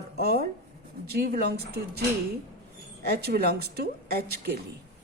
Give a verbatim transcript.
और G belongs to G, H belongs to H के लिए.